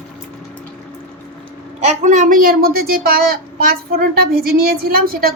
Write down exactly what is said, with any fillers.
এখন আমি এর মধ্যে যে পাঁচ ফোড়নটা ভেজে নিয়েছিলাম সেটা